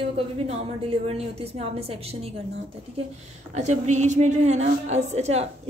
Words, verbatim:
वो कभी भी नॉर्मल डिलीवर नहीं होती, इसमें आपने सेक्शन ही करना होता है, ठीक है। अच्छा ब्रीच में जो है ना, अच्छा